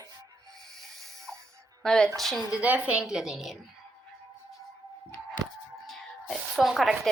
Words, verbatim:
Evet, şimdi de Fang'le deneyelim. Evet, son karakter